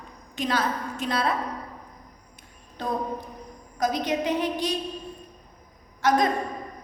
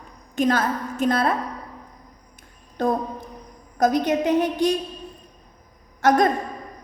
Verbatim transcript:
किना किनारा। तो कवि कहते हैं कि अगर